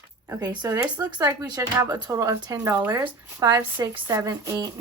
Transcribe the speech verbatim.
Okay, so this looks like we should have a total of ten dollars. Five, six, seven, eight,